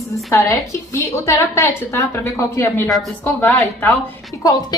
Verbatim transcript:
Starek e o Therapet, tá? Pra ver qual que é melhor pra escovar e tal, e qual que tem